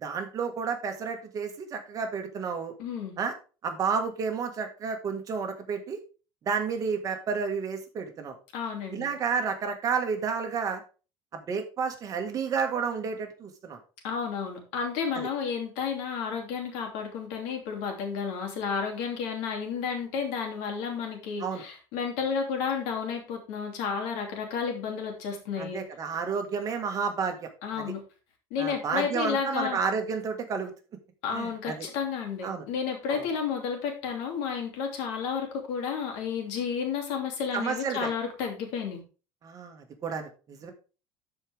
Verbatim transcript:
దాంట్లో కూడా పెసరట్టు చేసి చక్కగా పెడుతున్నావు. హ్మ్. ఆ! ఆ బాబుకేమో చక్కగా కొంచెం ఉడకపెట్టి, దాని మీద ఈ పెప్పర్ అవి వేసి పెడుతున్నావు. అవునండి. ఇలాగా రకరకాల విధాలుగా ఆ బ్రేక్‌ఫాస్ట్ హెల్తీగా కూడా ఉండేటట్టు చూస్తున్నావు. అవునవును. అంటే అది. మనం ఎంతైనా ఆరోగ్యాన్ని కాపాడుకుంటేనే ఇప్పుడు బతకగలం. అసలు ఆరోగ్యానికి ఏమన్నా అయిందంటే దానివల్ల మనకి అవును. మెంటల్‌గా కూడా డౌన్ అయిపోతున్నాం. చాలా రకరకాల ఇబ్బందులొచ్చేస్తున్నాయి. అంతే కదా! ఆరోగ్యమే మహాభాగ్యం. అది. అవును. ఆ నేనెప్పుడైతే భాగ్యం అంతా ఇలాగా మనకు ఆరోగ్యంతోటే కలుగుతుంది. అవును. అది. ఖచ్చితంగా అండి. అవును. నేనెప్పుడైతే అవును. ఇలా మొదలుపెట్టానో మా ఇంట్లో చాలా వరకు కూడా ఈ జీర్ణ సమస్యలనేవి సమస్యలు చాలా తగ్గాయి. వరకు తగ్గిపోయినియి. ఆ! అది కూడాను. నిజమే.